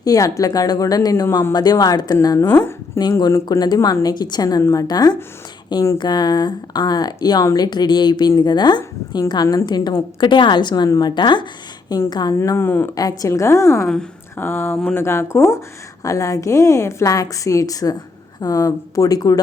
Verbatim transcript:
ఈ అట్ల కాడ కూడా నేను మా అమ్మదే వాడుతున్నాను, నేను కొనుక్కున్నది మా అన్నయ్యకి ఇచ్చాను అనమాట. ఇంకా ఈ ఆమ్లెట్ రెడీ అయిపోయింది కదా, ఇంకా అన్నం తినటం ఒక్కటే ఆలస్యం అనమాట. ఇంకా అన్నము యాక్చువల్గా మునగాకు అలాగే ఫ్లాక్స్ సీడ్స్ పొడి కూడా